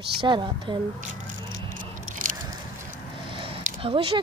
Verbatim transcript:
setup, and I wish I